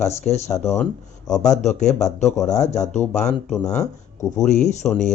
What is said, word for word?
কাজকে সাধন অবাধ্যকে বাধ্য করা জাদু বান টোনা কুফুরি শনির